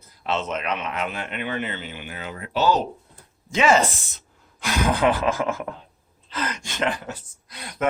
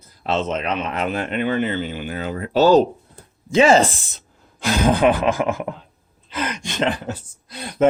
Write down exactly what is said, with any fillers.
I was like, I'm not having that anywhere near me when they're over here. Oh, yes! Yes. That